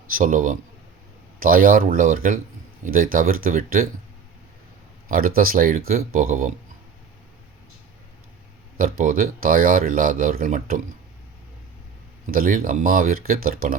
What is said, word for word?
சொல்லுவோம். தாயார் உள்ளவர்கள் இதை தவிர்த்துவிட்டு அடுத்த ஸ்லைடுக்கு போகவும். தற்போது தாயார் இல்லாதவர்கள் மட்டும். முதலில் அம்மாவிற்கு தர்ப்பணம்.